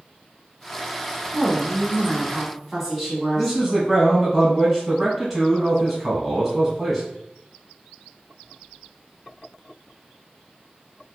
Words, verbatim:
Oh, my, how fussy she was. This is the ground upon which the rectitude of his cause was placed.